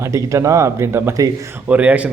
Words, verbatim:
மாட்டிக்கிட்டனா அப்படின்ற மாதிரி ஒரு ரியாக்ஷன்